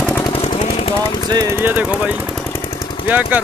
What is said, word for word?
धूमधाम से। ये देखो भाई क्या कर